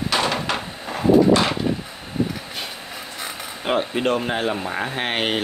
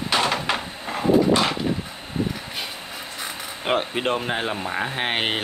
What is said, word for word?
Rồi, video hôm nay là mã hai